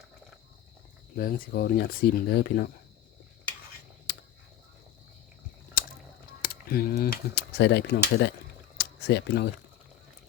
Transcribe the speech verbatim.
เบิ้งสิขออนุญาตซิมเด้อพี่น้องใส่ได้พี่น้องใส่ได้แซ่บพี่น้องเลย